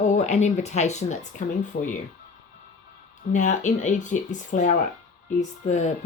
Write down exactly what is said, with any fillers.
or an invitation that's coming for you. Now, in Egypt, this flower is the